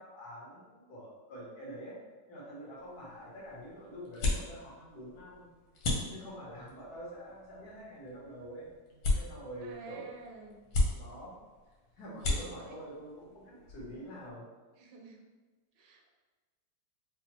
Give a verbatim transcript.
đáp án của của những cái đấy ấy. Nhưng mà thật sự là không phải tất cả những nội dung ở đấy mình sẽ học trong bốn năm, chứ không phải là bọn tao sẽ sẽ biết hết ngay từ năm đầu ấy. Thế xong rồi kiểu đó, mọi người hỏi tôi tôi cũng không biết xử lý nào.